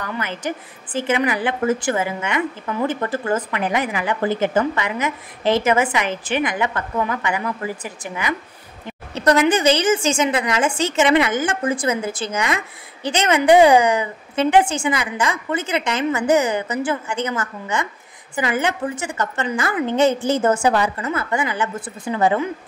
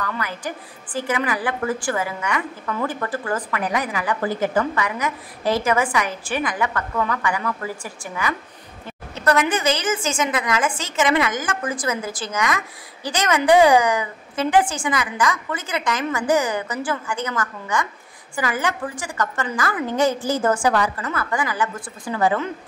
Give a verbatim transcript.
Form ஆகிட்டு சீக்கிரமாக நல்லா புளிச்சு வருங்க. இப்போ மூடி போட்டு க்ளோஸ் பண்ணிடலாம். இது நல்லா புளிக்கட்டும். பாருங்கள் எயிட் ஹவர்ஸ் ஆயிடுச்சு. நல்லா பக்குவமாக பதமாக புளிச்சிருச்சுங்க. இப்போ வந்து வெயில் சீசன்றதுனால சீக்கிரமே நல்லா புளிச்சு வந்துருச்சுங்க. இதே வந்து வின்டர் சீசனாக இருந்தால் புளிக்கிற டைம் வந்து கொஞ்சம் அதிகமாகுங்க. ஸோ நல்லா புளிச்சதுக்கப்புறம் தான் நீங்கள் இட்லி தோசை வார்க்கணும். அப்போ தான் நல்லா புசு புசுன்னு வரும்.